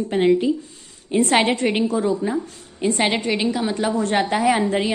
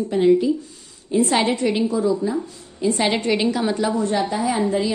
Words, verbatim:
Penalty. Insider trading को रोकना। Insider trading का मतलब हो जाता है अंदर ही